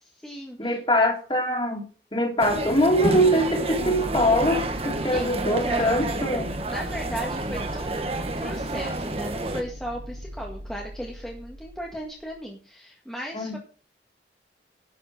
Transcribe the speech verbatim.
Sim. Me passa, me passa o nome desse psicólogo que te ajudou tanto. Na verdade, foi todo um processo, né? Não foi só o psicólogo. Claro que ele foi muito importante para mim, mas foi Hum.